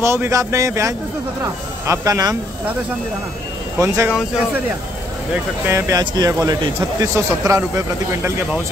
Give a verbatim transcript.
भाव बिका आपने ये प्याज? सत्रह। आपका नाम? राधेश्याम जी राणा। कौन से गाँव से? देख सकते हैं प्याज की ये क्वालिटी छत्तीस सौ सत्रह रुपये प्रति क्विंटल के भाव से